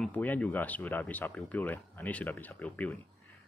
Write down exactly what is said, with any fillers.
Lampunya juga sudah bisa piu-piu ya. Ini sudah bisa piu-piu nih.